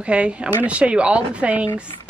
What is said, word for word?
Okay, I'm going to show you all the things